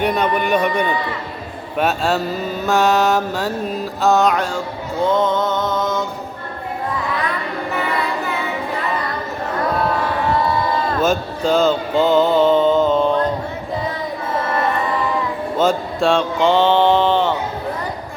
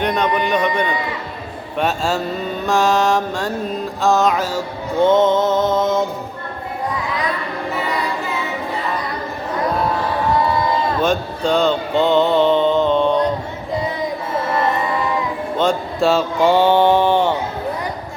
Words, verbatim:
না বললে হবে না তো। فأما من أعطى واتقى واتقى